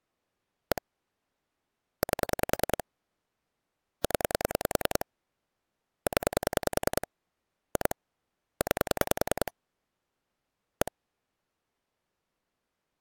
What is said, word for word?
(no speech)